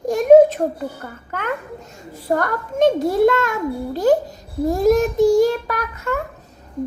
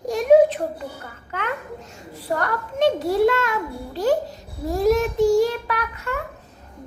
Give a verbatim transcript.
এলো ছোট কাকা, স্বপ্নে গেলাম উড়ে, মেলে দিয়ে পাখা।